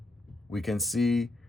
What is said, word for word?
we can see